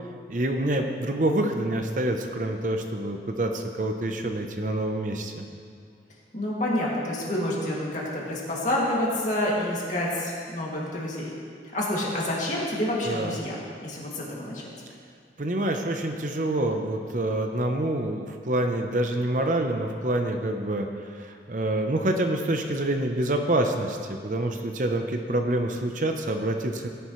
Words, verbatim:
И у меня другого выхода не остается, кроме того, чтобы пытаться кого-то еще найти на новом месте. Ну, понятно, то есть вынужден как-то приспосабливаться и искать новых друзей. А слушай, а зачем тебе вообще Да. друзья, если вот с этого начать? Понимаешь, очень тяжело вот, э, одному в плане даже не моральном, а в плане как бы, э, ну, хотя бы с точки зрения безопасности, потому что у тебя там какие-то проблемы случатся, обратиться